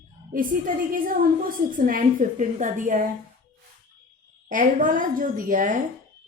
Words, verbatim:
इसी तरीके से हमको सिक्स नाइन फिफ्टीन का दिया है, एल वाला जो दिया है